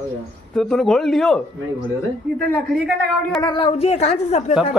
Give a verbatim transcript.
तो तूने घोल लियो? नहीं घोले रे। ये तो लकड़ी का लगावटी वाला लाऊजी, कहाँ से सफेद